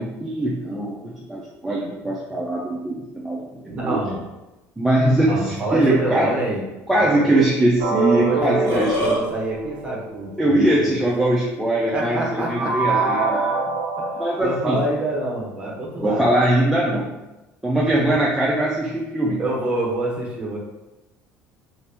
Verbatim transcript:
Aqui, não vou te dar spoiler, não posso falar do do final do primeiro volume, Não. mas Não, assim, fala aí, eu qua prepara aí. quase que eu esqueci, Pode quase que eu deixar eu esqueci. sair aqui, sabe que eu Eu ia te jogar o spoiler, mas eu lembrei errado. Mas Não fala assim ainda não, vai para outro vou lado. falar ainda não. Toma vergonha na cara e vai assistir o filme Eu então. vou, eu vou assistir, eu vou